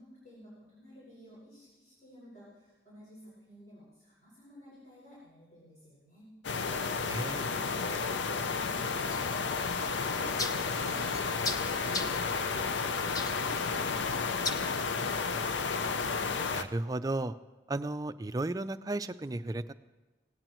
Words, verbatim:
得点が異なる理由を意識して読むと、同じ作品でもさまざまな理解が得られるんですよね。なるほど。あの、いろいろな解釈に触れた